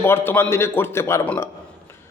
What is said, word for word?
বর্তমান দিনে করতে পারবো না।